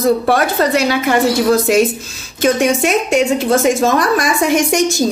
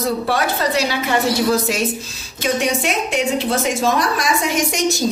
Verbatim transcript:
Pode fazer na casa de vocês, que eu tenho certeza que vocês vão amar essa receitinha.